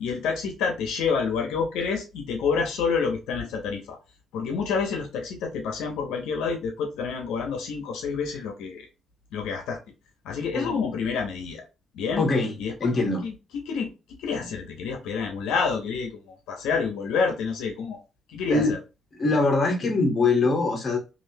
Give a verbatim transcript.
y el taxista te lleva al lugar que vos querés y te cobra solo lo que está en esa tarifa. Porque muchas veces los taxistas te pasean por cualquier lado y después te terminan cobrando cinco o seis veces lo que, lo que gastaste. Así que eso como primera medida. ¿Bien? Ok, y después, entiendo. ¿Qué, qué, qué, qué querés hacer? ¿Te querías pegar en algún lado? ¿Querías como pasear y volverte? No sé, ¿cómo? ¿Qué querías hacer? La verdad es que en vuelo, o sea,